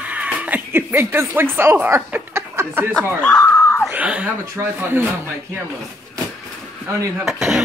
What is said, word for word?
You make this look so hard. This is hard. I don't have a tripod to mount my camera. I don't even have a camera.